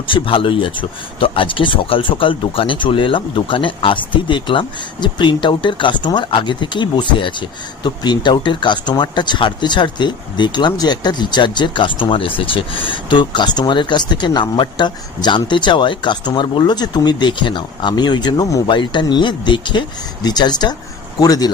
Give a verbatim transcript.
করছি ভালোই আছো। তো আজকে সকাল সকাল দোকানে চলে এলাম, দোকানে আসতেই দেখলাম যে প্রিন্ট আউটের কাস্টমার আগে থেকেই বসে আছে। তো প্রিন্ট আউটের কাস্টমারটা ছাড়তে ছাড়তে দেখলাম যে একটা রিচার্জের কাস্টমার এসেছে। তো কাস্টমারের কাছ থেকে নাম্বারটা জানতে চাওয়ায় কাস্টমার বলল যে তুমি দেখে নাও। আমি ওই জন্য মোবাইলটা নিয়ে দেখে রিচার্জটা করে দিলাম।